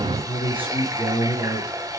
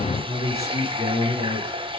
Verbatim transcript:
Really sweet, you know, when you